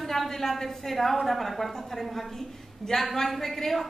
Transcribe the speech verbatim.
Al final de la tercera hora, para cuarta estaremos aquí, ya no hay recreo.